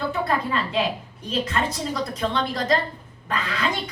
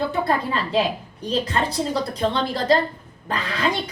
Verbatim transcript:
똑똑하긴 한데 이게 가르치는 것도 경험이거든. 많이